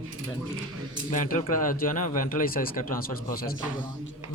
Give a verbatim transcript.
ventral जो है ना वेंट्रल साइज का ट्रांसवर्स प्रोसेस